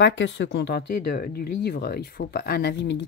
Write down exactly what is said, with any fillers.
pas que se contenter de, du livre, il faut un avis médical.